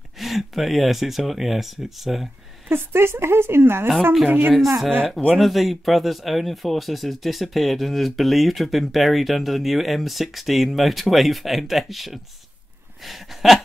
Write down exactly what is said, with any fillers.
But yes, it's all yes, it's. Because uh, there's who's in that? There's oh somebody God, in that. Uh, one so... of the brothers' own enforcers has disappeared and is believed to have been buried under the new M sixteen motorway foundations.